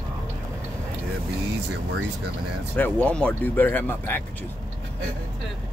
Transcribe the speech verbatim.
Yeah, it'd be easy where he's coming at. That Walmart dude better have my packages.